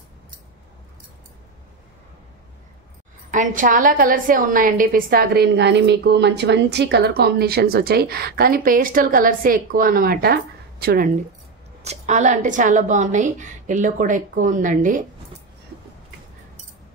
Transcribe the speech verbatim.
And చాలా కలర్సే ఉన్నాయండి. పిస్తా గ్రీన్ కానీ మీకు మంచి మంచి కలర్ కాంబినేషన్స్ వచ్చాయి, కానీ పేస్టల్ కలర్సే ఎక్కువ అన్నమాట. చూడండి చాలా అంటే చాలా బాగున్నాయి. ఎల్లో కూడా ఎక్కువ ఉందండి.